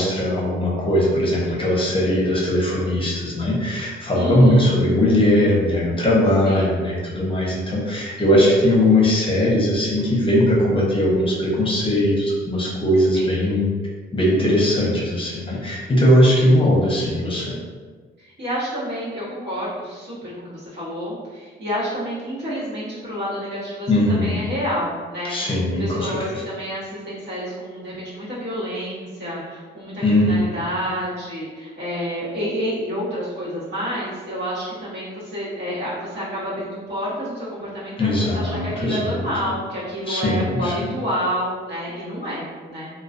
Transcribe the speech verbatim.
alguma coisa, por exemplo, aquela série das telefonistas, né, falava muito sobre mulher, mulher no trabalho, né, e tudo mais. Então, eu acho que tem algumas séries, assim, que vêm pra combater alguns preconceitos, algumas coisas bem bem interessantes, assim, né. Então eu acho que molda sim você. E acho também eu concordo super com o que você falou, e acho também que infelizmente para o lado negativo às vezes também é Uhum. real, né. Sim, com Pessoas que certeza. também assistem séries com de repente muita violência, com muita Uhum. criminalidade, eh, e entre outras coisas mais, eu acho que também você, eh, a você acaba abrindo portas no seu comportamento pra você achar que Exato, aquilo é exato. normal, que aquilo é Sim, o sim. habitual, né, e não é, né.